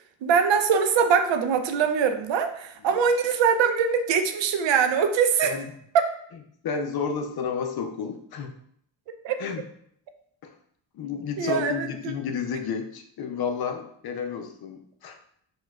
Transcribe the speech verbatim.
Benden sonrasına bakmadım, hatırlamıyorum da. Ama o İngilizlerden birini geçmişim yani, o kesin. Sen, sen zorla sınava sokul. Git Ya son evet, git çok İngilizce geç. Valla helal olsun.